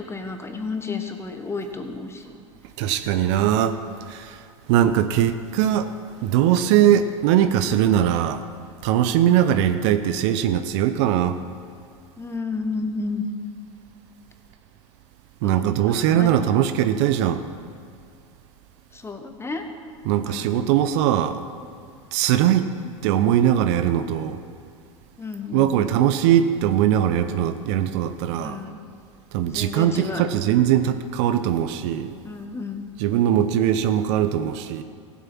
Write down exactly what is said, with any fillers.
特になんか日本人すごい多いと思うし。確かにな。なんか結果どうせ何かするなら楽しみながらやりたいって精神が強いかな。うんうんうん。なんかどうせやるなら楽しくやりたいじゃん。そうだね。なんか仕事もさ、辛いって思いながらやるのと、うん、うわこれ楽しいって思いながらやるのやるのとだったら、うん、多分時間的価値全然変わると思うし、うんうん、自分のモチベーションも変わると思うし、